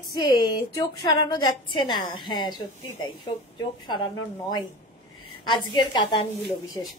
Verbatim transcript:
চোখ সরানো যাচ্ছে না। হ্যাঁ সত্যি তাই, চোখ সরানো নয় আজকের কাতানগুলো বিশেষ